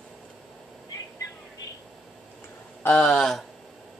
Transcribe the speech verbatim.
Uh...